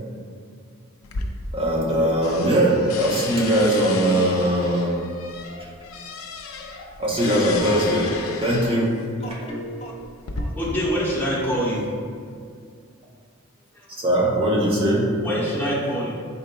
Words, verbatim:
And uh, yeah, I'll see you guys on. Uh, I'll see you guys on Thursday. Thank you. What day? When should I call you? Sir, what did you say? When should I call you?